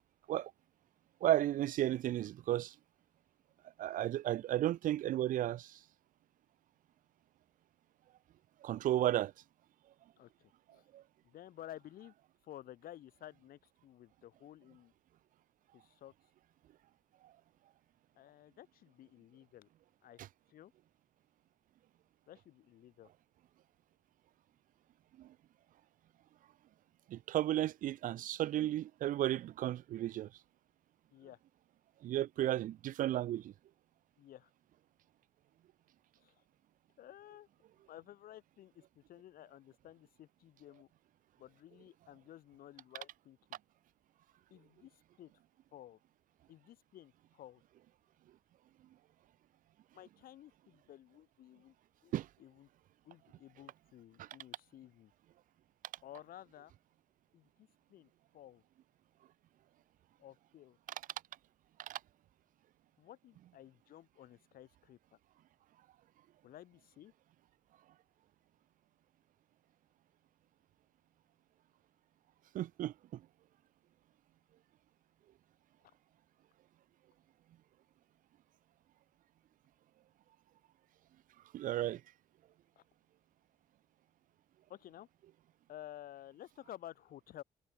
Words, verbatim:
Why, why I didn't see anything is because I, I, I I don't think anybody has control over that. Okay. Then, but I believe for the guy you sat next to with the hole in his socks, uh, that should be illegal. I feel that should be illegal. The turbulence hit, and suddenly everybody becomes religious. Yeah, You hear prayers in different languages. yeah. Uh, my favorite thing is pretending I understand the safety demo, but really I'm just nodding while thinking. If this plate falls, if this plane falls, my tiny seatbelt won't be able, won't be able, won't be able to, you know, save me. Or rather, if this plane falls or fails, what if I jump on a skyscraper? Will I be safe? You're right. Okay, now, uh, let's talk about hotel.